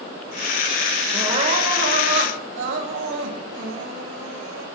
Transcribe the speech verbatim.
(no speech)